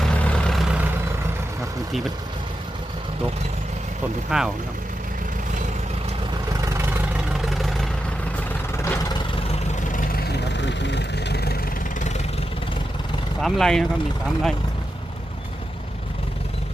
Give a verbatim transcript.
ครับบางทีมันตกต้นทุกข้าวนะครับนี่ครับพื้นที่สามไร่นะครับมีสามไร่